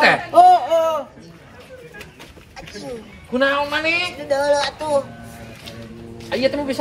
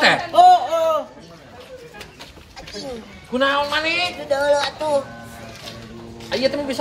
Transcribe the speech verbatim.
teh? Oh, oh. Kunaon maneh? Deuleu atuh. Aya teh bisa